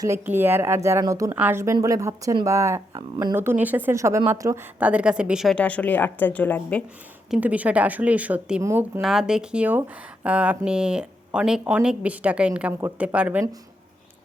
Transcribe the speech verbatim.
আসলে ক্লিয়ার। আর যারা নতুন আসবেন বলে ভাবছেন বা নতুন এসেছেন সবেমাত্র, তাদের কাছে বিষয়টা আসলে আশ্চর্য লাগবে, কিন্তু বিষয়টা আসলেই সত্যি। মুখ না দেখিয়েও আপনি অনেক অনেক বেশি টাকা ইনকাম করতে পারবেন।